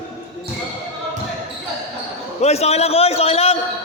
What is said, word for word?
Koy, okay lang, Koy, okay lang.